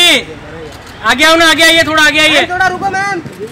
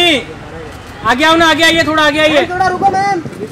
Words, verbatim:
आगे आओ ना, आगे आइए, थोड़ा आगे आइए, थोड़ा रुको मैम।